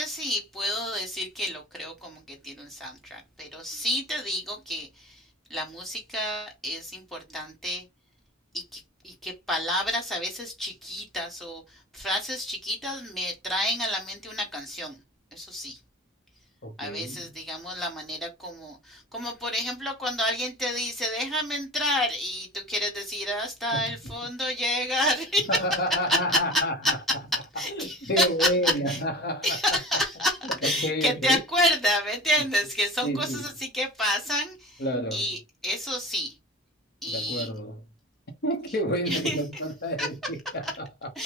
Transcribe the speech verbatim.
si puedo decir que lo creo como que tiene un soundtrack, pero sí te digo que la música es importante y que, y que palabras a veces chiquitas o frases chiquitas me traen a la mente una canción, eso sí. Okay. A veces, digamos, la manera como, como por ejemplo cuando alguien te dice, déjame entrar, y tú quieres decir, hasta el fondo llegar. Qué buena. Que te acuerdas, ¿me entiendes? Que son sí, cosas sí. así que pasan. Claro. Y eso sí. Y... De acuerdo. Qué bueno.